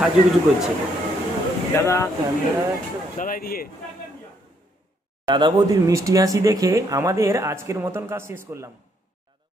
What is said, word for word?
সাহায্য কিছু করছে দাদা দাদা এদিকে দাদা বৌদির মিষ্টি হাসি দেখে আমাদের আজকের মতন কাজ শেষ করলাম।